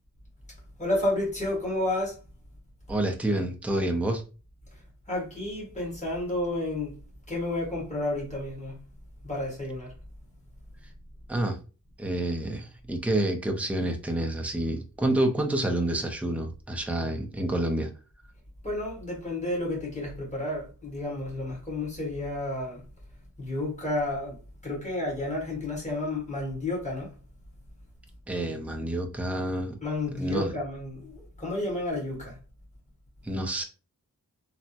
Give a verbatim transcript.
Hola Fabrizio, ¿cómo vas? Hola Steven, ¿todo bien vos? Aquí pensando en qué me voy a comprar ahorita mismo para desayunar. Ah, eh, ¿y qué, qué opciones tenés así? ¿Cuánto, cuánto sale un desayuno allá en, en Colombia? Bueno, depende de lo que te quieras preparar. Digamos, lo más común sería yuca. Creo que allá en Argentina se llama mandioca, ¿no? Eh, mandioca, no, Mandioca, man- ¿cómo llaman a la yuca? no sé,